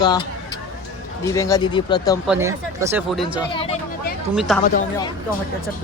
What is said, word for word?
का दिव्यांगा दिदी प्रथम पण आहे. कसं आहे फुडींचं तुम्ही थांबा थांबा मी हॉटेलचा